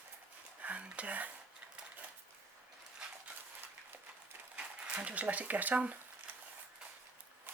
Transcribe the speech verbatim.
and uh, and just let it get on.